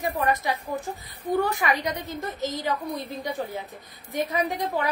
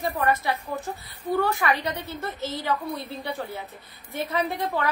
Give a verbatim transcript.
পরা স্টার্ট করছো পুরো শাড়িটাতে কিন্তু এই রকম উইভিংটা চলে যাচ্ছে, যেখান থেকে পরা